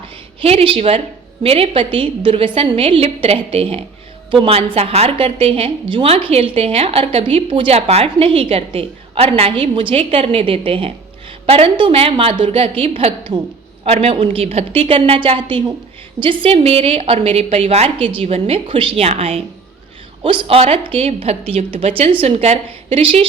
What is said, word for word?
हे ऋषिवर, मेरे पति दुर्व्यसन में लिप्त रहते हैं। वो मांसाहार करते हैं, जुआ खेलते हैं और कभी पूजा पाठ नहीं करते और ना ही मुझे करने देते हैं। परंतु मैं माँ दुर्गा की भक्त हूँ और मैं उनकी भक्ति करना चाहती हूँ, जिससे मेरे और मेरे परिवार के जीवन में खुशियाँ आएं। उस औरत के भक्तियुक्त वचन सुनकर ऋषि